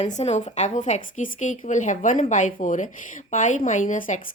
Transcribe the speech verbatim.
Dimension of f of x किसके equal है one by four pi minus x